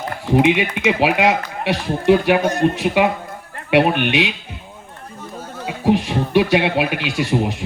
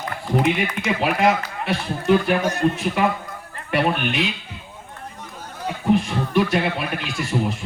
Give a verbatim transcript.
শরীরের দিকে বলটা সুন্দর, যেমন উচ্চতা তেমন লেন্থ, খুব সুন্দর জায়গায় বলটা নিয়ে এসেছে শুভশ্রী।